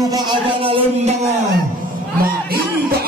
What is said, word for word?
Ada lembangan. Nah,